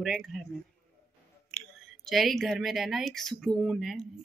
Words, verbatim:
रहे घर में। चेरी घर में रहना एक सुकून है।